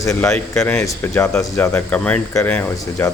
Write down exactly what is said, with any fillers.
इसे लाइक करें, इस पर ज़्यादा से ज़्यादा कमेंट करें और इससे ज़्यादा